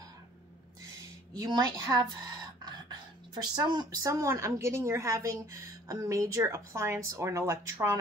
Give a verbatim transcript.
You might have, for some someone, I'm getting you're having a major appliance or an electronic